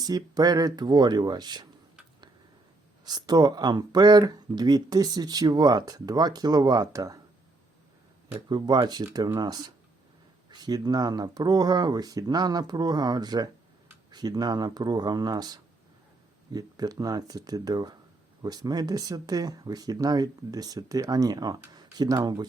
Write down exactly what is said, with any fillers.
Перетворювач сто ампер, дві тисячі ватт, два кіловата. Як ви бачите, в нас вхідна напруга, вихідна напруга. Отже, вхідна напруга в нас від п'ятнадцяти до восьмидесяти, вихідна від десяти, а ні, о, вхідна, мабуть,